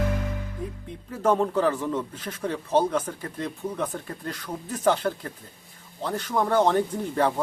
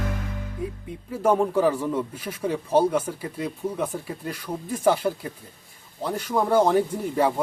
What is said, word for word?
এই পিঁপড়ে দমন করার জন্য বিশেষ করে ফল গাছের ক্ষেত্রে, ফুল গাছের ক্ষেত্রে, সবজি চাষের ক্ষেত্রে অনেক সময় আমরা অনেক জিনিস ব্যবহার